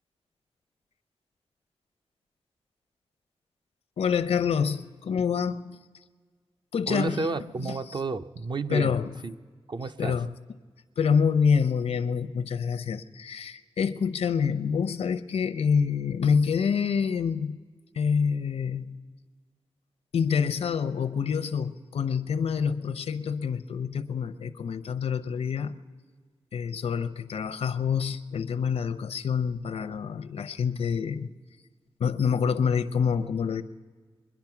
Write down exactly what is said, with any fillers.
Hola Carlos, ¿cómo va? Escucha, Hola Sebas, ¿cómo va todo? Muy bien, pero, sí. ¿Cómo estás? pero, pero muy bien, muy bien, muy, muchas gracias. Escúchame, vos sabés que eh, me quedé eh, interesado o curioso con el tema de los proyectos que me estuviste comen- eh, comentando el otro día, eh, sobre los que trabajás vos, el tema de la educación para la, la gente, no, no me acuerdo cómo, le- cómo, cómo lo